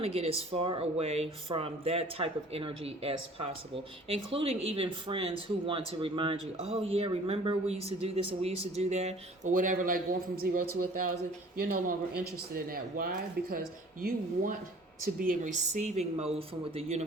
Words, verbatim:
to get as far away from that type of energy as possible, including even friends who want to remind you, oh yeah, remember we used to do this and we used to do that, or whatever, like going from zero to a thousand. You're no longer interested in that. Why? Because you want to be in receiving mode from what the universe